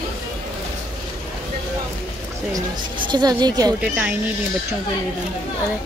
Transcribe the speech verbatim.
इसके साथ ये क्या छोटे टाइनी भी बच्चों के लिए भी। अरे